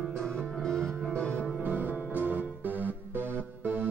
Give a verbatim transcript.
(no speech)